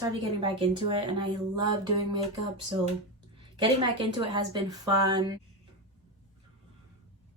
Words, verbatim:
started getting back into it, and I love doing makeup, so getting back into it has been fun.